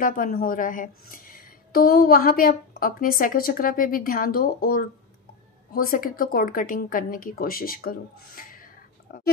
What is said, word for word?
चिड़चिड़ापन हो रहा है, तो वहाँ पे आप अपने सैक्रा चक्रा पे भी ध्यान दो और हो सके तो कॉर्ड कटिंग करने की कोशिश करो।